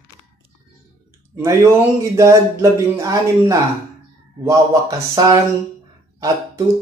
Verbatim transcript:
Ngayong edad labing anim na, wawakasan at